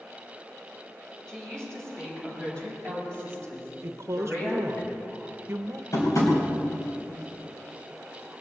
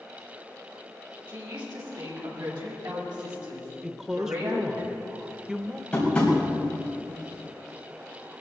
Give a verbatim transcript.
A close follow-up. You mentioned